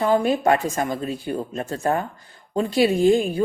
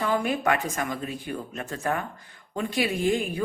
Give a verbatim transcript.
कक्षाओं में पाठ्य सामग्री की उपलब्धता, उनके लिए